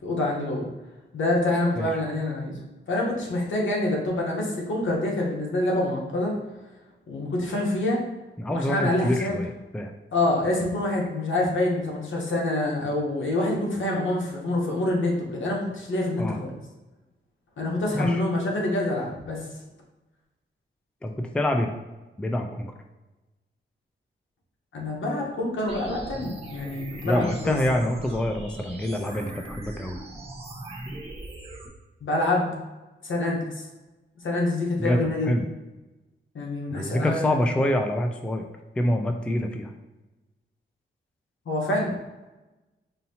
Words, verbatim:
في اوضه عندي جوه. ده بتاع انا كنت بعمل ماشي. عليه اللي انا عايزه، فانا ما كنتش محتاج يعني لابتوب انا، بس كونكر دي كانت بالنسبه لي لعبه معقده وما كنتش فاهم فيها أنا عاوز وعشان اعمل واحد عليها كبير حساب. شويه فاهم. اه لازم يكون واحد مش عارف باين تمنتاشر سنه او اي واحد يكون فاهم عموما في امور في امور النت وكده. انا ما كنتش ليا في النت اه خالص. انا كنت اصحى من ماشي. النوم عشان الجهاز العب بس. طب كنت تلعب ايه بعيد عن كونكر؟ انا بلعب كونكر والعاب تانية يعني لا بلعب. وقتها يعني وانت صغير مثلا ايه الالعاب اللي كانت عاجباك قوي؟ بلعب سان اندريس. سان اندريس دي كانت لعبه جاتا جميله حلو. جدا، يعني من بس احسن دي كانت صعبه الالعاب. شويه على واحد صغير، في مهمات تقيله فيها. هو فعلا